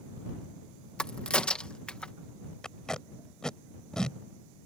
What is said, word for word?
(no speech)